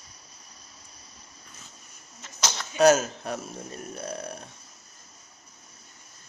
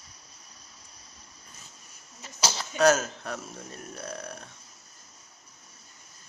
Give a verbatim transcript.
Alhamdulillah.